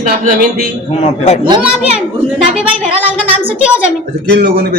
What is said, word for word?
नाम जमीन थी घूमा फिर घूमा फिर नाभी भाई भेरालाल का नाम से थी वो जमीन। अच्छा किन लोगों ने